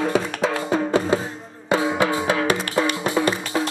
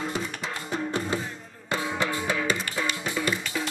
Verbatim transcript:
(no speech)